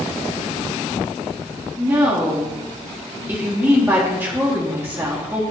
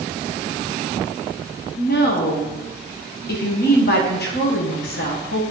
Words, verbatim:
No. If you mean by controlling myself,